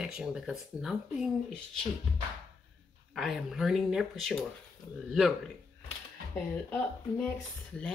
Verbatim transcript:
because nothing is cheap. I am learning that for sure, literally. And up next,